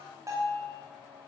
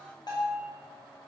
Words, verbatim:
(no speech)